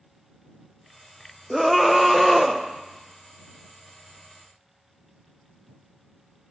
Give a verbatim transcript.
(no speech)